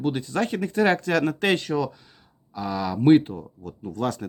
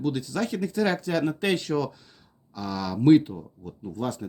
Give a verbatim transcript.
буде західних, це реакція на те, що а, мито, от, ну, власне,